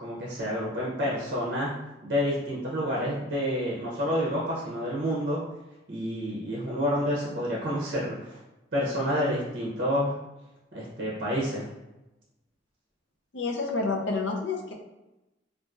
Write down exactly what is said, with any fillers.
como que se agrupen personas de distintos lugares de, no solo de Europa, sino del mundo, y, y es un lugar donde se podría conocer personas de distintos este, países. Y eso es verdad, pero no tienes que